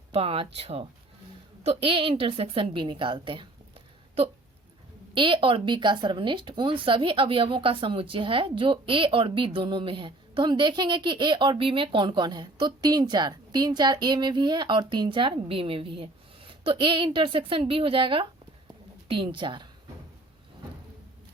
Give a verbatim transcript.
पांच छ, तो ए इंटरसेक्शन बी निकालते हैं। तो ए और बी का सर्वनिष्ठ उन सभी अवयवों का समुच्चय है जो ए और बी दोनों में है। तो हम देखेंगे कि ए और बी में कौन कौन है। तो तीन चार तीन चार ए में भी है और तीन चार बी में भी है। तो ए इंटरसेक्शन बी हो जाएगा तीन चार।